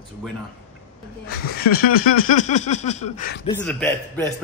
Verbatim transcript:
It's a winner. This is the best, best.